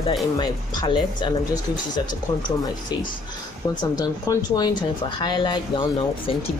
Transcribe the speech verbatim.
that in my palette, and I'm just going to use that to contour my face. Once I'm done contouring, time for highlight. Y'all know Fenty